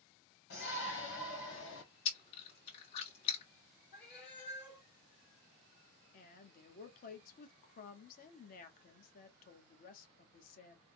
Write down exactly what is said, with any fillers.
And there were plates with crumbs and napkins that told the rest of his sad